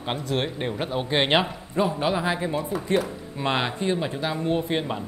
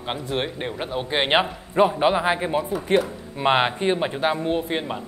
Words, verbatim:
cắn dưới đều rất là ok nhá. Rồi, đó là hai cái món phụ kiện mà khi mà chúng ta mua phiên bản